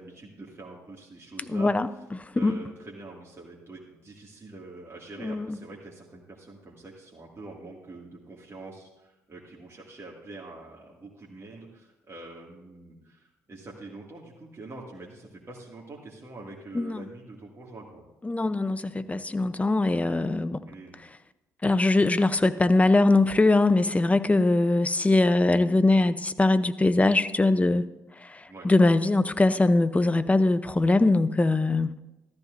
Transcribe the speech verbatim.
l'habitude de faire un peu ces choses-là. Voilà. Heu, très bien, oui, ça va être doit être difficile, heu, à gérer. Après, c'est Mmh. vrai qu'il y a certaines personnes comme ça qui sont un peu en manque, heu, de confiance, heu, qui vont chercher à plaire à beaucoup de monde. Hem et ça fait longtemps du coup que non, tu m'as dit ça fait pas si longtemps qu'elles sont avec, heu, Non. l'ami de ton conjoint, quoi? Non, non, non, ça fait pas si longtemps et heu, bon, Mmh. alors je je leur souhaite pas de malheur non plus, hein, mais c'est vrai que si, heu, elle venait à disparaître du paysage, tu vois, de Ouais. de ma vie, en tout cas, ça ne me poserait pas de problème donc heu